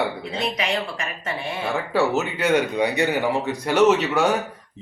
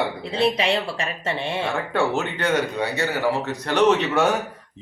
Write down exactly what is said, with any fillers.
இருக்குதுங்க. டைம் இப்ப கரெக்ட் தானே? கரெக்டா ஓடிட்டே தான் இருக்குது. அங்க இருங்க, நமக்கு செலவு வைக்க கூடாது.